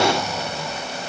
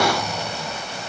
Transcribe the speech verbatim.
(no speech)